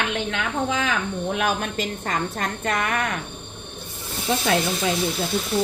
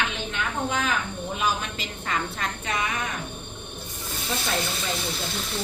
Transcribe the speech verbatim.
เลยนะเพราะว่าหมูเรามันเป็นสามชั้นจ้าก็ใส่ลงไปเลยจ้ะทุกคน